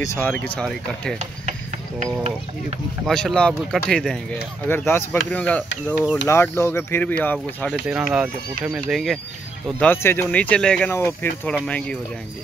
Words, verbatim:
सारे के सारे इकट्ठे, तो माशाल्लाह आपको इकट्ठे ही देंगे। अगर दस बकरियों का जो लाट लोगे फिर भी आपको साढ़े तेरह हज़ार के पुठे में देंगे, तो दस से जो नीचे लेगा ना वो फिर थोड़ा महंगी हो जाएंगी।